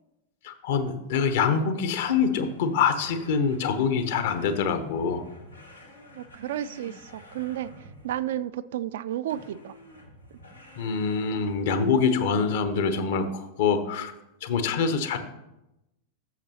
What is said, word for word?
어 내가 양고기 향이 쪼끔 아직은 적응이 잘 안 되더라고. 어 그럴 수 있어. 근데 나는 보통 양고기 넣어. 음 양고기 좋아하는 사람들은 정말 그거 정말 찾아서 잘